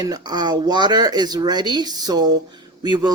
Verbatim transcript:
And uh, water is ready, so we will